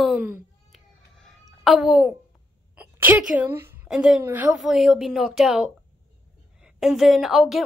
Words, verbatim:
Um, I will kick him, and then hopefully he'll be knocked out, and then I'll get